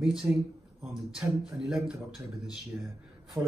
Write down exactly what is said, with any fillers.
Meeting on the tenth and eleventh of October this year,